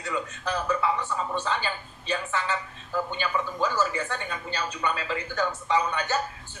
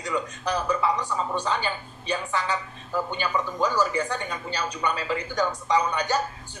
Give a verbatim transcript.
gitu loh, uh, berpartner sama perusahaan yang yang sangat uh, punya pertumbuhan luar biasa dengan punya jumlah member itu dalam setahun aja sudah